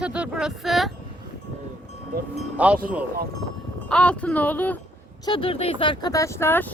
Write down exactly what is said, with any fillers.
Çadır burası. Altınoğlu. Altınoğlu çadırdayız arkadaşlar.